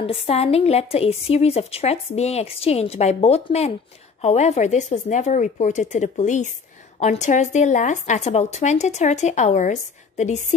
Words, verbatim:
understanding led to a series of threats being exchanged by both men. However, this was never reported to the police. On Thursday last, at about twenty thirty hours, the deceased